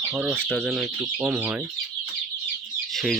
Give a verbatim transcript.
খরচটা যেন একটু কম হয় সেই